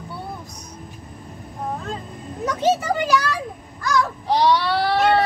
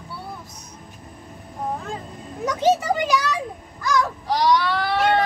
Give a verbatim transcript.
Nakita mo yan! Oh! Oh!